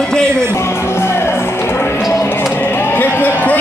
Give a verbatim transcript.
David.